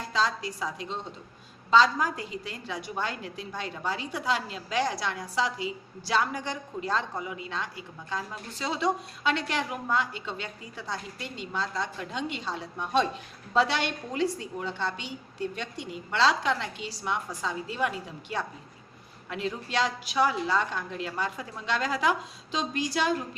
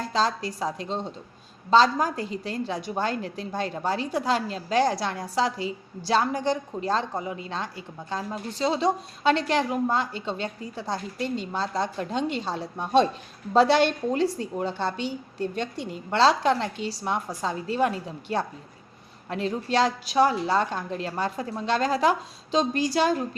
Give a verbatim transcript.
કહેતા તે સાથે ગયો હતો. બાદમાં તે હિતેન, રાજુભાઈ, નીતિનભાઈ રબારી તથા અન્ય બે અજાણ્યા સાથે જામનગર ખોડિયાર કોલોનીના એક મકાનમાં ઘૂસ્યો હતો અને ત્યાં રૂમમાં એક વ્યક્તિ તથા હિતેનની માતા કઢંગી હાલતમાં હોય બધાએ પોલીસની ઓળખ આપી તે વ્યક્તિને બળાત્કારના કેસમાં ફસાવી દેવાની ધમકી આપી હતી અને રૂપિયા છ લાખ આંગડિયા મારફતે મંગાવ્યા હતા. તો બીજા રૂપિયા